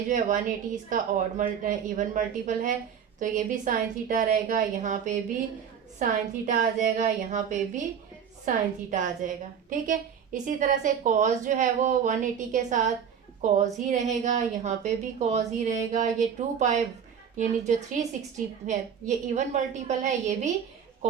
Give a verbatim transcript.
जो है one eighty इसका ऑड मल्टी इवन मल्टीपल है, तो ये भी साइन थीटा रहेगा, यहाँ पे भी साइन थीटा आ जाएगा, यहाँ पे भी साइन थीटा आ जाएगा। ठीक है, इसी तरह से कॉस जो है वो वन एटी के साथ कॉस ही रहेगा, यहाँ पे भी कॉस ही रहेगा। ये टू पाई यानी जो थ्री सिक्सटी है ये इवन मल्टीपल है, ये भी